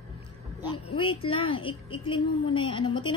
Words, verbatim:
Wait lang, Ik ikling mo muna yung ano mo.